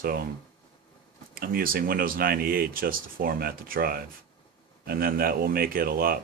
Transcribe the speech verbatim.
So I'm using Windows ninety-eight just to format the drive, and then that will make it a lot